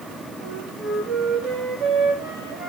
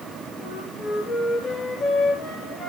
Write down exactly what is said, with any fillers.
(no speech)